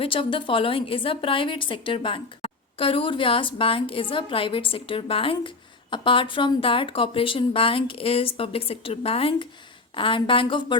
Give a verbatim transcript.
Which of the following is a private sector bank? Karur Vyas Bank is a private sector bank. Apart from that, Corporation Bank is public sector bank, and Bank of Baroda